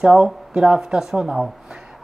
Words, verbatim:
gravitacional.